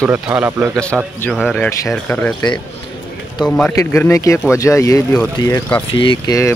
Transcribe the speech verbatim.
सूरत हाल आप लोगों के साथ जो है रेट शेयर कर रहे थे। तो मार्केट गिरने की एक वजह ये भी होती है काफ़ी कि